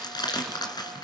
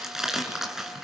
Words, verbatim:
(no speech)